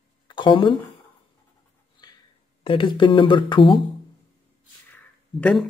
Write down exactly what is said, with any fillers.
common, that is pin number two. Then